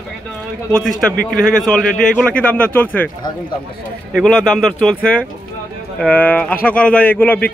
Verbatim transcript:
পঁচিশটা বিক্রি হয়ে গেছে অলরেডি। এগুলো কি দাম দর চলছে? এগুলোর দাম দর চলছে। আশা করা যায় এগুলো